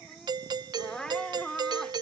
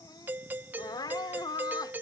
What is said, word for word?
(no speech)